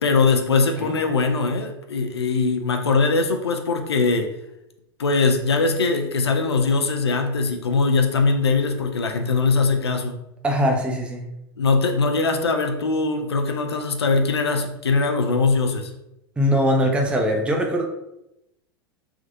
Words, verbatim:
pero después se pone bueno, ¿eh? Y, y me acordé de eso pues porque, pues ya ves que, que salen los dioses de antes y cómo ya están bien débiles porque la gente no les hace caso. Ajá, sí, sí, sí. No te, no llegaste a ver tú, creo que no alcanzaste a ver quién eras, quién eran los nuevos dioses. No, no alcanza a ver. Yo recuerdo.